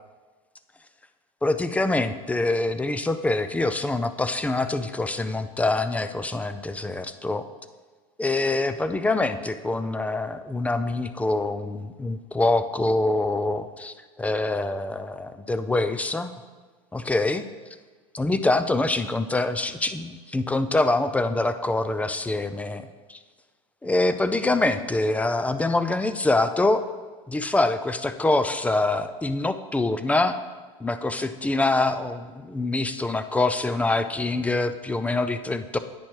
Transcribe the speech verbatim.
Praticamente devi sapere che io sono un appassionato di corse in montagna e corse nel deserto e praticamente con eh, un amico, un, un cuoco eh, del Waze, ok? Ogni tanto noi ci, incontra- ci- ci- ci incontravamo per andare a correre assieme e praticamente a- abbiamo organizzato di fare questa corsa in notturna, una corsettina, un misto, una corsa e un hiking più o meno di trenta